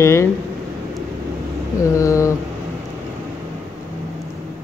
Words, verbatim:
and uh,